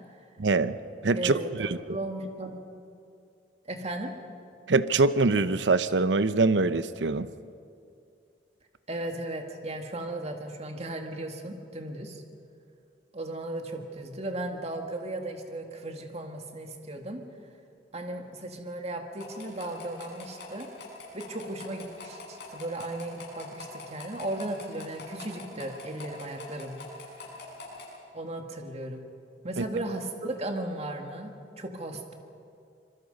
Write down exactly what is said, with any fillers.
He. Hep çok mu Eee, düzdü? çoğunlukla Efendim? Hep çok mu düzdü saçların? O yüzden mi öyle istiyordun? Evet, evet. Yani şu anda da zaten şu anki hâlini biliyorsun, dümdüz. O zamanlar da çok düzdü ve ben dalgalı ya da işte böyle kıvırcık olmasını istiyordum. Annem saçımı öyle yaptığı için de dalgalanmıştı ve çok hoşuma gitmişti. Böyle aynaya gidip bakmıştık kendime. Oradan hatırlıyorum yani küçücüktü ellerim, ayaklarım. Onu hatırlıyorum. Mesela böyle Peki hastalık anın var mı? Çok hasta.